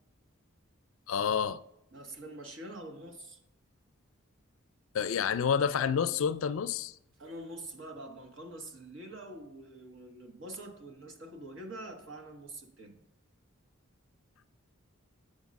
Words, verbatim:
اه. اصل ماشيينها بالنص. يعني هو دفع النص وانت النص؟ انا النص بقى بعد ما نخلص الليله و- ونتبسط والناس تاخد واجبها ادفع انا النص التاني.